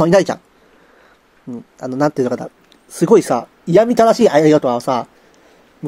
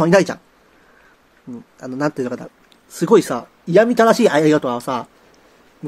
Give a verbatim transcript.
大ちゃん。うん、あの、なんていうのかな。すごいさ、嫌味正しいありがとうはさ、